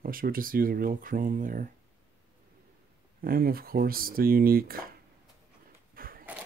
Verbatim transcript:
Or should we just use a real chrome there? And of course the unique